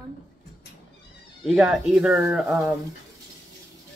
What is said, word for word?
You got either um,